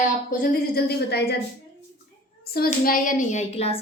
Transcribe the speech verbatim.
आपको जल्दी से जल्दी बताई जा समझ में आई या नहीं आई क्लास।